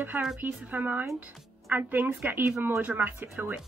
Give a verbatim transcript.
of her a piece of her mind, and things get even more dramatic for Whitney.